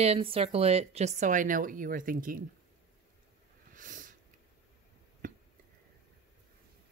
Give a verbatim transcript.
and circle it just so I know what you were thinking.